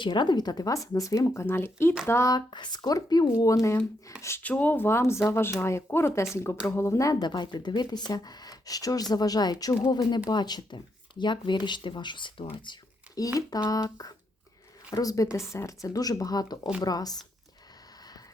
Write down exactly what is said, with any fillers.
Я рада вітати вас на своєму каналі. І так, скорпіони, що вам заважає? Коротесенько про головне, давайте дивитися, що ж заважає, чого ви не бачите, як вирішити вашу ситуацію. І так, розбите серце, дуже багато образ.